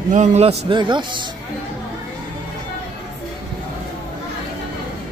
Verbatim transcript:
ng Las Vegas.